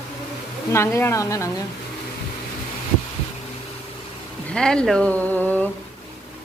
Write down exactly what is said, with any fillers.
ਲੰਘ ਜਾਣਾ ਉਹਨੇ ਲੰਘ ਜਾਣਾ। ਹੈਲੋ